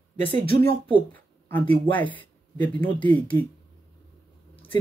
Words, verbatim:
They say Junior Pope and the wife, they be no day again.